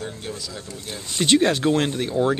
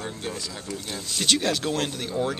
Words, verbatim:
They can give us a heck of a game. Did you guys go into the Oregon